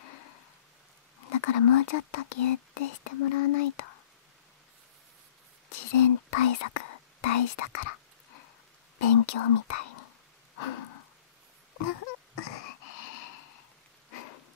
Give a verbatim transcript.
だからもうちょっとギュッてしてもらわないと。事前対策大事だから、勉強みたいに。